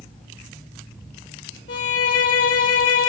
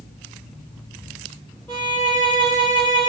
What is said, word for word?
(no speech)